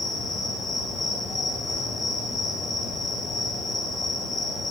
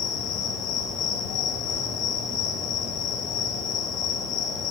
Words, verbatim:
(no speech)